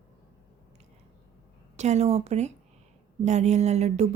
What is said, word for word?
ચાલો આપણે નારિયેળના લડ્ડુ